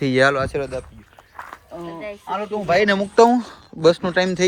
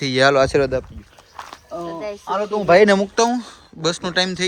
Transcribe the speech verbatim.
ઠીક હાલો આશીર્વાદ આપજો. હાલો તો હું ભાઈને મૂકતો હું, બસનો ટાઈમ થઈ